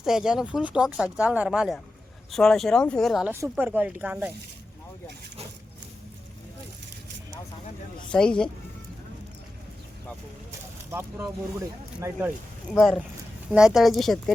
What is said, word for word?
याच्यानं फुल स्टॉकसाठी चालणार माल आहे. सोळाशे राऊंड फिगर झाला. सुपर क्वालिटी कांदा आहे. साईज आहे बापूराव बोरगुडे नाईतळी. बरं नाईतळीचे शेतकरी